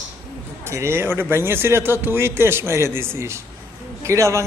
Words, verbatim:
কিরে ওটা ভেঙেছিল তো তুই তেস মেরে দিছিস কিরা